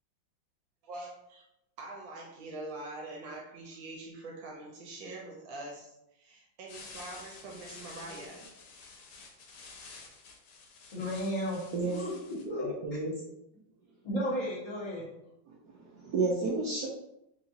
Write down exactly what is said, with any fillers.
Well, I like it a lot, and I appreciate you for coming to share with us. Any flowers from Miss Mariah? Ma'am, yes. Go ahead, go ahead. Yes, it was.